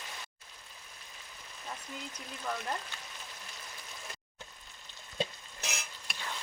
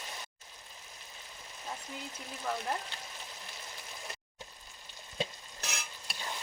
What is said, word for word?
Kashmiri chilli powder,